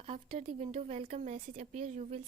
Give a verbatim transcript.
after the window welcome message appears, you will